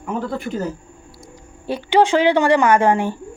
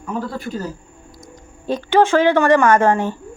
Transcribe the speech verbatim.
আমাদের তো ছুটি দেয়, একটুও শরীরে তোমাদের মারা দেওয়া নেই।